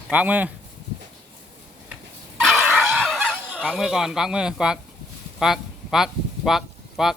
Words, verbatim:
กวางมือกวางมือก่อนกวางมือกวางกวางกวางกวางกวาง